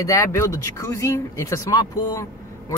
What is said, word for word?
Dad built a jacuzzi. It's a small pool.